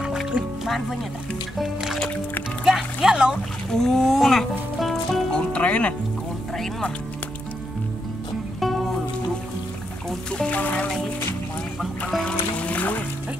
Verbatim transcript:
Ui, man với nhật à? Dạ, dạ lộn. Ui này, con trén này, con trén mà. Ôi, con trụ con này này, con con này này.